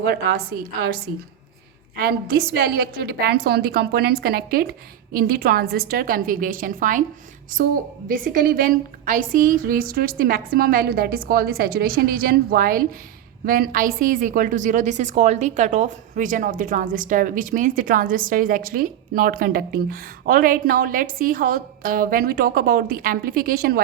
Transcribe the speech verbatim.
over R C, R C. And this value actually depends on the components connected in the transistor configuration. Fine. So basically when I C reaches the maximum value, that is called the saturation region, while when I C is equal to zero, this is called the cutoff region of the transistor, which means the transistor is actually not conducting. All right, now let's see how uh, when we talk about the amplification